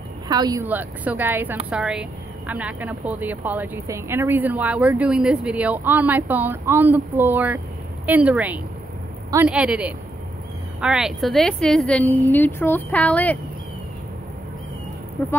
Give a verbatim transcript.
how you look. So guys, I'm sorry, I'm not gonna pull the apology thing. And a reason why we're doing this video on my phone, on the floor, in the rain, unedited. All right, so this is the Neutrals palette.